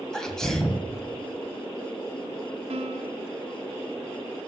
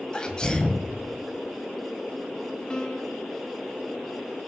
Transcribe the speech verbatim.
(no speech)